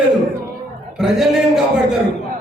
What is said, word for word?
ప్రజల్ని ఏం కాపాడతారు?